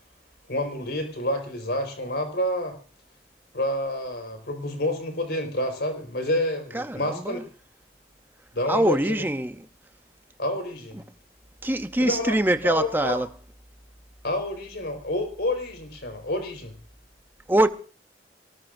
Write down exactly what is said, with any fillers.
um amuleto lá que eles acham lá pra, pra, os monstros não poderem entrar, sabe? Mas é massa também. Dá uma a origem... A origem. Que, que streamer que ela tá? Ela... A origem não. O, origem chama. Origem. O...